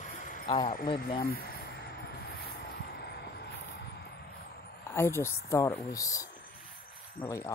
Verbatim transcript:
I outlived them. I just thought it was really odd.